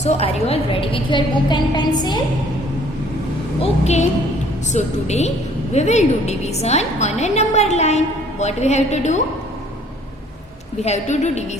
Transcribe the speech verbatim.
So are you all ready with your book and pencil? Okay. So today we will do division on a number line. What we have to do? We have to do division